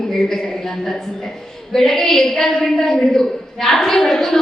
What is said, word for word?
ಹೇಳ್ಬೇಕಾಗಿಲ್ಲ ಅಂತ ಅನ್ಸುತ್ತೆ. ಬೆಳಗ್ಗೆ ಎದ್ದಾದ್ರಿಂದ ಹಿಡಿದು ರಾತ್ರಿವರೆಗೂ